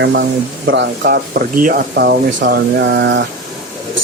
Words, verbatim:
memang berangkat pergi atau misalnya